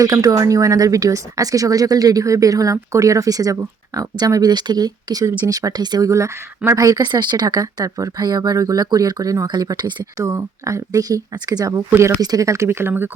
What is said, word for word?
Welcome to our new another videos. আজকে সকাল সকাল রেডি হয়ে বের হলাম, কোরিয়ার অফিসে যাব। জামাই বিদেশ থেকে কিছু জিনিস পাঠাইছে, ওইগুলা আমার ভাইয়ের কাছে আসছে ঢাকা, তারপর ভাই আবার ওইগুলা কোরিয়ার করে নোয়াখালী পাঠাইছে। তো দেখি আজকে যাব কোরিয়ার অফিস থেকে। কালকে বিকাল আমাকে